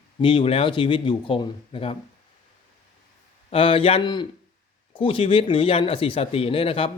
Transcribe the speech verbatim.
มีอยู่แล้วชีวิตอยู่คงนะครับยันคู่ชีวิตหรือยันอสิสติเนี่ยนะครับ